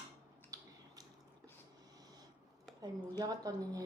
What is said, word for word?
ใส่หมูยอดตอนเย็น